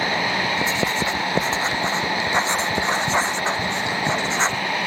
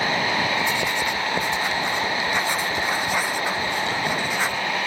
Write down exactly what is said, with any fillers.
(no speech)